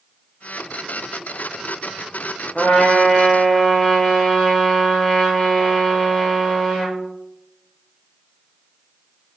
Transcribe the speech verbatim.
(no speech)